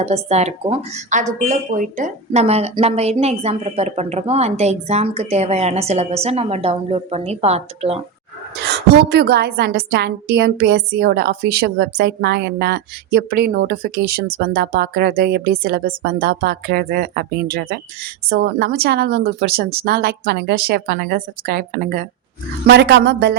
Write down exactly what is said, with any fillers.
Syllabus தான் இருக்கும். அதுக்குள்ளே போயிட்டு நம்ம நம்ம என்ன எக்ஸாம் ப்ரிப்பேர் பண்ணுறோமோ அந்த எக்ஸாமுக்கு தேவையான சிலபஸை நம்ம டவுன்லோட் பண்ணி பார்த்துக்கலாம். Hope you guys understand டிஎன்பிஎஸ்சியோட official வெப்சைட்னா என்ன, எப்படி நோட்டிஃபிகேஷன்ஸ் வந்தால் பார்க்குறது, எப்படி சிலபஸ் வந்தால் பார்க்குறது அப்படின்றது. ஸோ நம்ம சேனல் உங்களுக்கு பிடிச்சிருந்துச்சுன்னா லைக் பண்ணுங்கள், ஷேர் பண்ணுங்கள், சப்ஸ்கிரைப் பண்ணுங்கள், மறக்காமல் பெல்